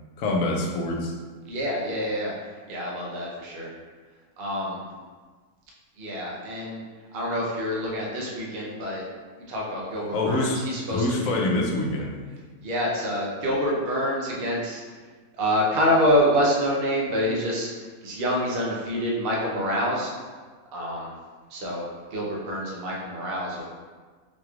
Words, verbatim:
combat sports. Yeah, yeah, yeah, yeah. Yeah, I love that for sure. Um, yeah, and I don't know if you're looking at this weekend, but we talked about Gilbert Oh, Burns. who's He's supposed to who's be. fighting this weekend? Yeah, it's uh Gilbert Burns against uh kind of a less known name, but he's just he's young, he's undefeated, Michael Morales. Um, so Gilbert Burns and Michael Morales will